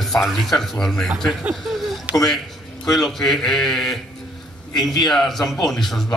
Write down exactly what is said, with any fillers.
fallica naturalmente, come quello che è in via Zamboni, se non sbaglio.